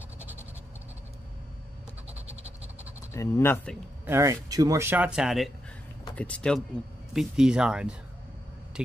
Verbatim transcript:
And nothing. All right, two more shots at it. Could still beat these odds.